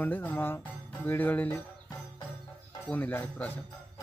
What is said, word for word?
അതുകൊണ്ട് നമ്മൾ വീടുകളിൽ പോകുന്നില്ല ഇപ്രാവശ്യം.